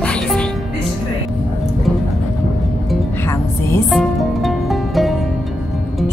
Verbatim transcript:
houses